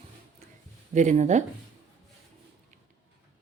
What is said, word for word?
വരുന്നത്.